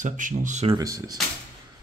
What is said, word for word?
Exceptional services.